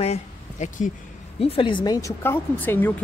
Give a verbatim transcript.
É, é que, infelizmente, o carro com cem mil